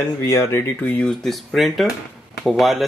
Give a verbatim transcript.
Then we are ready to use this printer for wireless